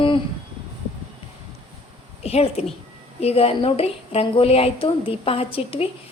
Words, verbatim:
ಹೇಳ್ತೀನಿ. ಈಗ ನೋಡ್ರಿ, ರಂಗೋಲಿ ಆಯಿತು, ದೀಪ ಹಚ್ಚಿಟ್ವಿ,